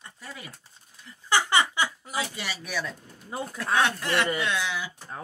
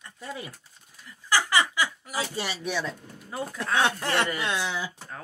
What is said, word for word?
Get him. I can't get it. No, I get it.